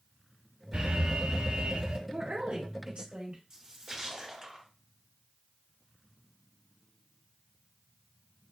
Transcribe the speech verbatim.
"We're early," exclaimed